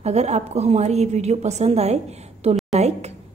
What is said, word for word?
अगर आपको हमारी ये वीडियो पसंद आए तो लाइक